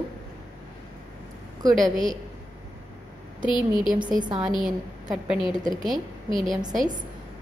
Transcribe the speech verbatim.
கூடவே three medium size onion cut பண்ணி எடுத்திருக்கேன். Medium size